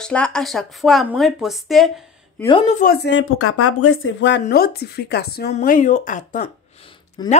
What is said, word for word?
là à chaque fois moi poster un nouveau lien pour capable recevoir notification moi yo attend. N'a